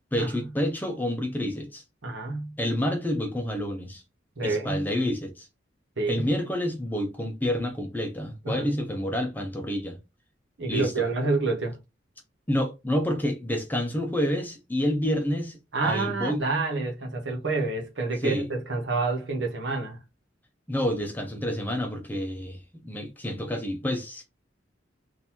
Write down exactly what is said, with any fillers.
pecho y pecho, hombro y tríceps. Ajá. El martes voy con jalones, Breve. espalda y bíceps. El Sí. miércoles voy con pierna completa, Ajá. cuádriceps femoral, pantorrilla. Y glúteo, Listo. no haces glúteo. No, no, porque descanso el jueves y el viernes ahí Ah, voy. dale, descansas el jueves. Pensé que Sí, descansabas el fin de semana. no, descanso entre semana porque me siento casi, pues